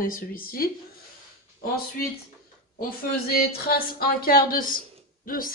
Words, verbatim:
celui-ci. Ensuite, on faisait trace un quart de, de